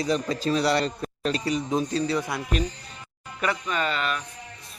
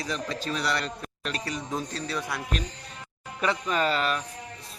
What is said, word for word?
जर पश्चिमी जरा देखील दोन तीन दिवस आणखीन कडक